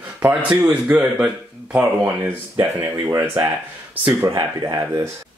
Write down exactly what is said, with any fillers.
Part two is good, but part one is definitely where it's at. Super happy to have this.